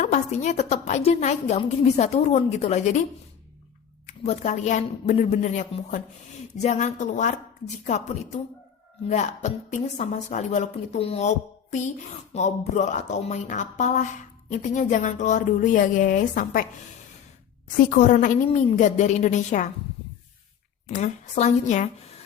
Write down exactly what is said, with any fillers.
pastinya tetap aja naik, nggak mungkin bisa turun gitu loh. Jadi buat kalian bener-bener ya, aku mohon jangan keluar jikapun itu nggak penting sama sekali, walaupun itu ngopi, ngobrol atau main apalah, intinya jangan keluar dulu ya guys sampai si corona ini minggat dari Indonesia. Nah selanjutnya